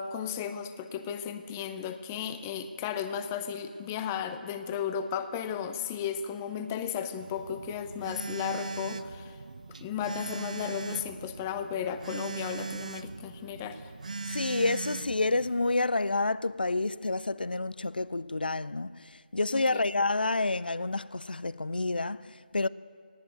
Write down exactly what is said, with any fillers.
consejos porque pues entiendo que, eh, claro, es más fácil viajar dentro de Europa, pero sí es como mentalizarse un poco que es más largo, van a ser más largos los tiempos para volver a Colombia o Latinoamérica en general. Sí, eso sí, eres muy arraigada a tu país, te vas a tener un choque cultural, ¿no? Yo soy Ok, arraigada en algunas cosas de comida, pero